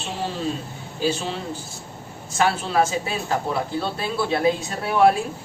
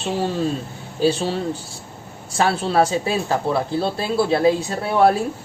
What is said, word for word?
un, es un Samsung A setenta, por aquí lo tengo, ya le hice revaling